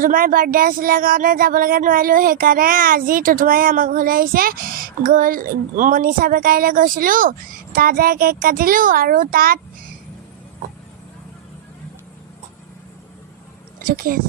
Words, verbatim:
তোমাৰ বাৰ্থডে আছিল কাৰণে যাব লাগে নোৱাৰিলো সেইকাৰণে আজি তুতুমাই আমাৰ ঘৰলৈ আহিছে গল মনিষা বেকাৰীলৈ গৈছিলো তাতে কেক কাটিলো আৰু তাত